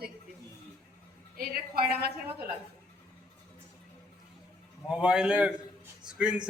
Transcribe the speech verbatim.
দেখতে এটা খয়রা মাছের মতো লাগছে মোবাইলের স্ক্রিন